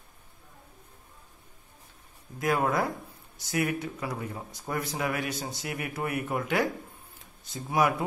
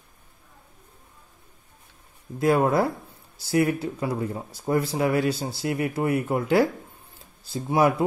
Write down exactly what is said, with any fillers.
இதோட C V two கண்டுபிடிக்கிறோம். coefficient of variation C V two equal to sigma two